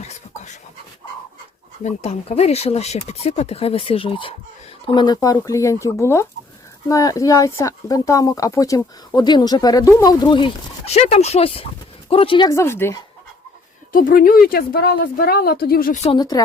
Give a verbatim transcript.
Зараз покажу вам. Бентамка. Вирішила ще підсипати, хай висижують. У мене пару клієнтів було на яйця бентамок, а потім один уже передумав, другий ще там щось. Коротше, як завжди. То бронюють, я збирала, збирала, тоді вже все, не треба.